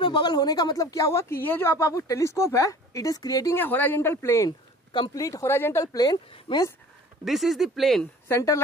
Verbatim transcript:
पे बबल होने का मतलब क्या हुआ कि ये जो आप, आप टेलीस्कोप है, it is creating a horizontal plane, complete horizontal plane, means this is the plane, centre